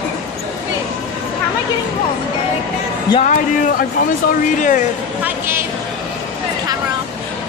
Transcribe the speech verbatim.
Wait, how am I getting home again? Yeah, I do. I promise I'll read it. Hi, Gabe. Camera.